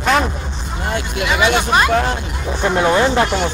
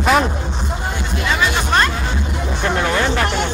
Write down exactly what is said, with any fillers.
Que me lo venda como